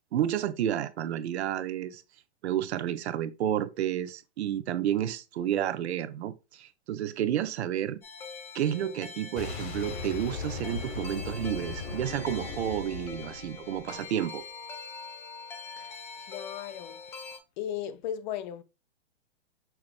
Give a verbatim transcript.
Muchas actividades, manualidades, me gusta realizar deportes y también estudiar, leer, ¿no? Entonces quería saber qué es lo que a ti, por ejemplo, te gusta hacer en tus momentos libres, ya sea como hobby o así, ¿no? Como pasatiempo. Claro. Eh, pues bueno.